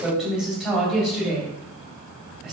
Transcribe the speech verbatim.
spoke to Missus Todd yesterday.